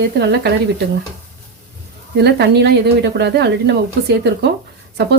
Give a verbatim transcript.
சேர்த்து நல்லா கிளறி விட்டுங்க. இதில் தண்ணிலாம் எதுவும் விடக்கூடாது. ஆல்ரெடி நம்ம உப்பு சேர்த்துருக்கோம். சப்போஸ்